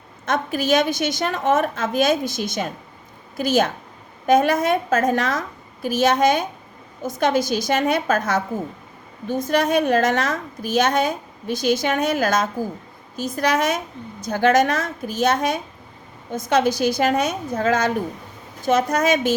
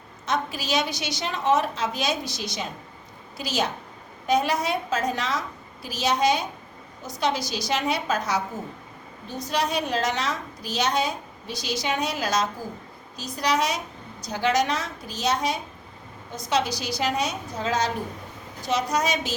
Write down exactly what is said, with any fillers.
अब क्रिया विशेषण और अव्यय विशेषण। क्रिया, पहला है पढ़ना, क्रिया है, उसका विशेषण है पढ़ाकू। दूसरा है लड़ना, क्रिया है, विशेषण है लड़ाकू। तीसरा है झगड़ना, क्रिया है, उसका विशेषण है झगड़ालू। चौथा है